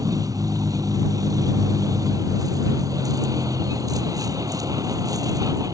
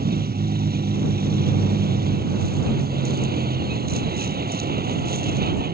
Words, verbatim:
(no speech)